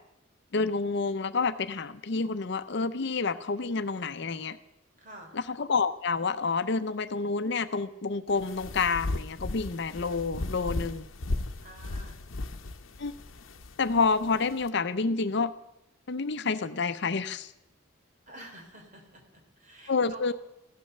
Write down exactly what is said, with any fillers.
เดินงง ๆ แล้วก็แบบไปถามพี่คนหนึ่งว่า "เออ พี่แบบเขาวิ่งกันตรงไหน?" อะไรอย่างเงี้ย ค่แล้วะ เขาก็บอกเราว่า "อ๋อ เดินตรงไปตรงนู้นเนี่ย ตรงวงกลมตรงกลาง" อะไรอย่างเงี้ย ก็วิ่งไปโล โลหนึ่ง อา อืม แต่พอ พอได้มีโอกาสไปวิ่งจริง ก็ มันไม่มีใครสนใจใคร อะ เออ คือ